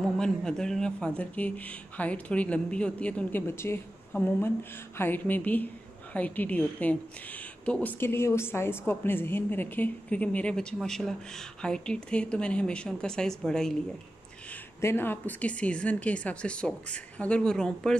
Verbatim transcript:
अमूमन मदर या फादर की हाइट थोड़ी लंबी होती है तो उनके बच्चे अमूमन हाइट में भी हाइटेड ही होते हैं। तो उसके लिए उस साइज़ को अपने जहन में रखें, क्योंकि मेरे बच्चे माशाल्लाह हाइटेड थे तो मैंने हमेशा उनका साइज़ बड़ा ही लिया है। देन आप उसके सीज़न के हिसाब से सॉक्स, अगर वो रोम्पर्स